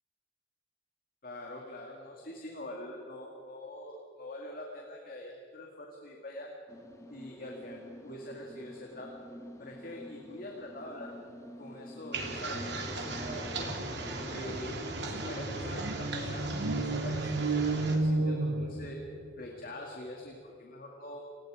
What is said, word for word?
Claro, claro, no, sí, sí, no, vale- no, no, no valió la pena que hayas hecho el esfuerzo de ir para allá y que al final hubiese recibido ese trato. Pero es que, y tú ya has tratado de hablar con eso, o sea, con ese nuevo amigo, porque eso no era lo que te está pasando, a pesar de que tú estás sintiendo como ese rechazo y eso, y por qué mejor no